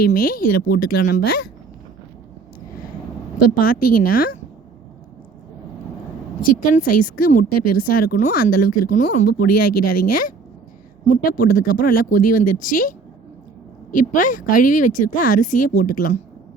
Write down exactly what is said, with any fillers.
இதில் போட்டுக்கலாம் நம்ம. இப்போ பார்த்தீங்கன்னா சிக்கன் சைஸ்க்கு முட்டை பெருசாக இருக்கணும், அந்தளவுக்கு இருக்கணும், ரொம்ப பொடியாக்கிடாதீங்க. முட்டை போட்டதுக்கப்புறம் எல்லாம் கொதி வந்துடுச்சு. இப்போ கழுவி வச்சுருக்க அரிசியை போட்டுக்கலாம்.